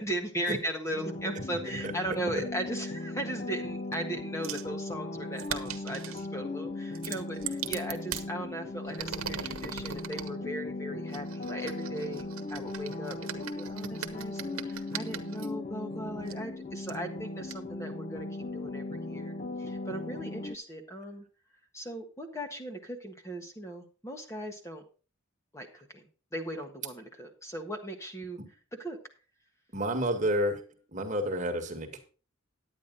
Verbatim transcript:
Did Mary Had a Little Lamb. So I don't know. I just I just didn't I didn't know that those songs were that long. So I just felt a little, you know. But yeah, I just I don't know. I felt like that's a good tradition, and they were very very happy. Like every day I would wake up and they would go, oh, that's nice. I didn't know, blah blah. Like I so I think that's something that we're gonna keep doing every year. But I'm really interested. Um, so what got you into cooking? Because you know most guys don't like cooking. They wait on the woman to cook. So what makes you the cook? My mother, my mother had us in the